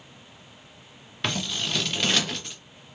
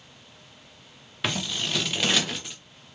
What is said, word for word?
(no speech)